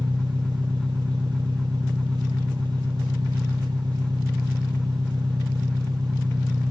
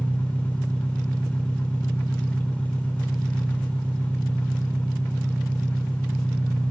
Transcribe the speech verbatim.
(no speech)